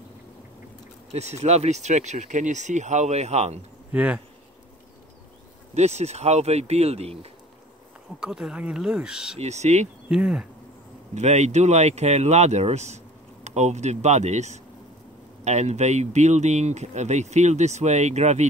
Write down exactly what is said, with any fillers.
This is lovely structure. Can you see how they hung? Yeah. This is how they building. Oh God, they're hanging loose. You see? Yeah. They do like uh, ladders of the bodies, and they building. Uh, they feel this way gravity.